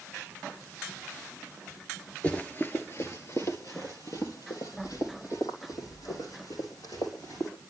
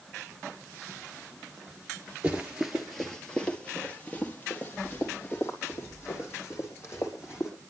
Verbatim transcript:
(no speech)